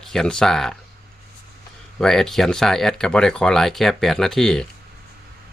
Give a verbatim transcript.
เขียนซ่าว่าแอดเขียนซ่าแอดก็บ่ได้ขอหลายแค่แปดนาที